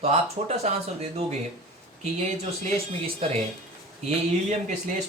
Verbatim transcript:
तो आप छोटा सा आंसर दे दोगे कि ये जो श्लेष में स्तर है, ये हीलियम के श्लेष